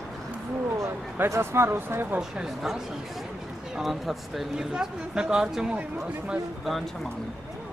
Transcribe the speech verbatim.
Вот. Բայց ասում են ռուսները ողքել են, հա, սենց անընդհատ ստելնելուց։ Նկարճումը ասում են բան չեմ անում։